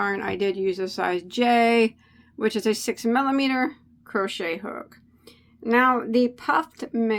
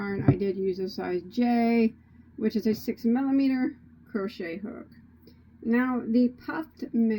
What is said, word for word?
I did use a size J, which is a six millimeter crochet hook. Now the puffed